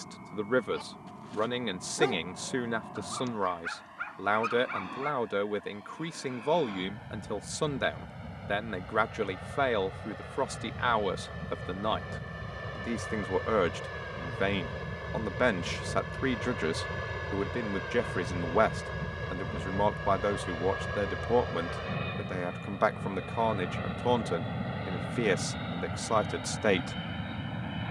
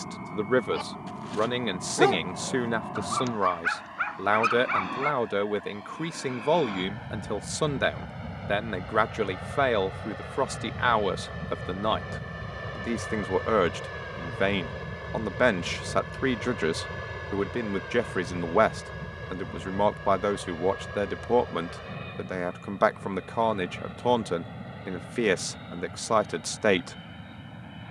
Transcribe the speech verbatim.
to the rivers, running and singing soon after sunrise, louder and louder with increasing volume until sundown. Then they gradually fail through the frosty hours of the night. These things were urged in vain. On the bench sat three judges who had been with Jeffreys in the west, and it was remarked by those who watched their deportment that they had come back from the carnage at Taunton in a fierce and excited state.